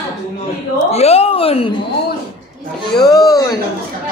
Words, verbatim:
Yun! Yun!